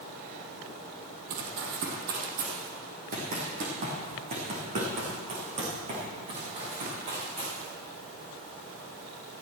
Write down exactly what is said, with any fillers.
(no speech)